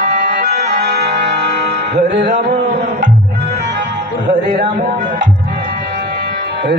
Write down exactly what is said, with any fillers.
Hare Ram Hare Ram